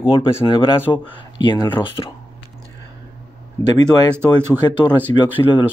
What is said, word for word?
golpes en el brazo y en el rostro. Debido a esto, el sujeto recibió auxilio de los